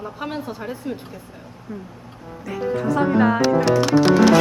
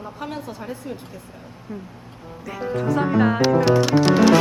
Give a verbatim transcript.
하면서 잘했으면 좋겠어요. 음. 네, 감사합니다.